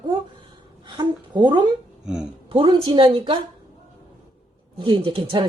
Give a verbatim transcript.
한 보름? 음. 보름 지나니까 이게 이제 괜찮아져.